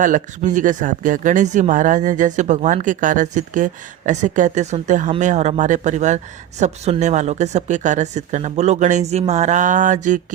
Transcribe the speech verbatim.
लक्ष्मी जी के साथ गया। गणेश जी महाराज ने जैसे भगवान के कार्य सिद्ध के वैसे कहते सुनते हमें और हमारे परिवार सब सुनने वालों के सबके कार्य सिद्ध करना। बोलो गणेश जी महाराज की।